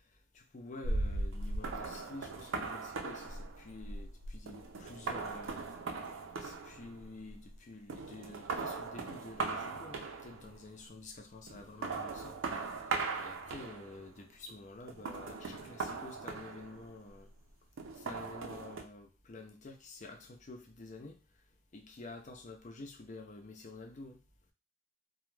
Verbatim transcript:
Du coup, ouais, euh, niveau intensité, je pense que c'est parce que c'est depuis, depuis plusieurs. Euh, depuis, depuis le, de, le début de la football, peut-être dans les années soixante-dix quatre-vingts, ça a vraiment commencé. Et après, euh, depuis ce moment-là, bah, chaque Classico, c'était un événement, euh, c'était un événement euh, planétaire qui s'est accentué au fil des années et qui a atteint son apogée sous l'ère Messi-Ronaldo.